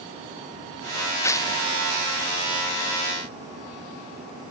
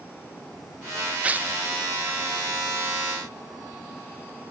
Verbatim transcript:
(no speech)